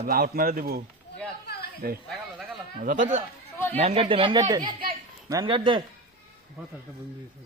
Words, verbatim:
out মারা দেব দে যত man guard দে man guard দে man guard দে